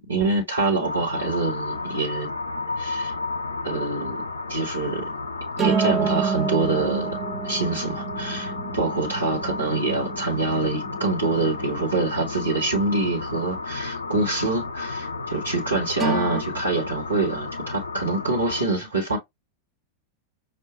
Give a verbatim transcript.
因为他老婆孩子也，呃，就是也占用他很多的心思嘛，包括他可能也参加了更多的，比如说为了他自己的兄弟和公司，就是去赚钱啊，去开演唱会啊，就他可能更多心思会放。